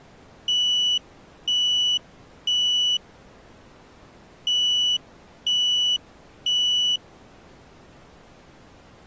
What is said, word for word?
(no speech)